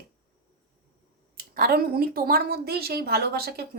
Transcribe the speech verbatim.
কারণ উনি তোমার মধ্যেই সেই ভালোবাসাকে